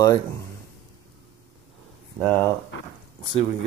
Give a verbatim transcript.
Like, now, see if we can get